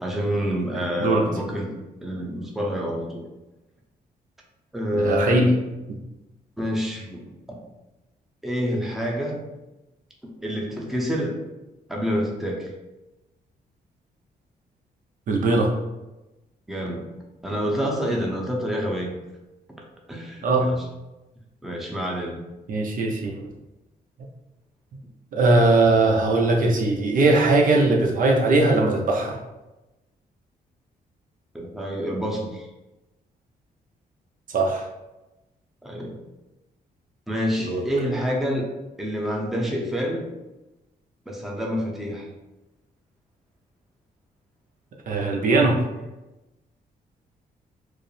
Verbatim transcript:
عشان آه دورك. بكره المسمار هيقع على طول. ده آه حقيقي. ماشي. ايه الحاجة اللي بتتكسر قبل ما تتاكل؟ البيضة. جامد. انا قلتها اصلا، ايه ده، انا قلتها بطريقة غبية. اه. ماشي. ماشي، ما علينا. ماشي يا سيدي. أه هقول لك يا سيدي، ايه الحاجة اللي بتعيط عليها لما تذبحها؟ البصل. صح. ايوه. ماشي. ايه دورك. الحاجة اللي ما عندهاش اقفال بس عندها مفاتيح؟ أه البيانو.